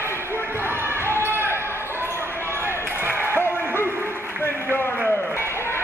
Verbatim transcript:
Holly Hoop, Ben Garner.